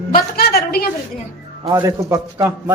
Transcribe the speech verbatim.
ਬੱਤਕਾਂ ਤਾਂ ਰੁੜੀਆਂ ਫਿਰਦੀਆਂ ਆ ਦੇਖੋ ਬੱਤਕਾਂ